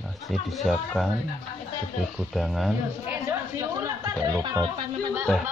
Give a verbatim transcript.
Nasi disiapkan, diberi gudangan, tidak lupa teh.